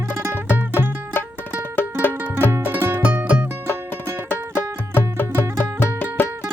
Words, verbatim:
(no speech)